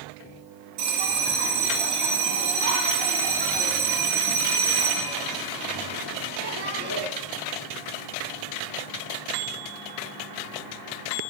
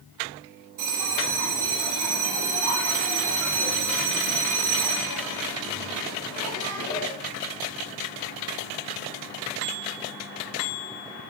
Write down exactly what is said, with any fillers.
(no speech)